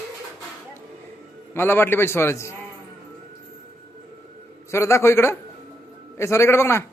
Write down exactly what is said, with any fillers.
मला वाटली पाहिजे स्वराची. स्वरा दाखव इकडं. ए स्वरा इकडे बघ ना.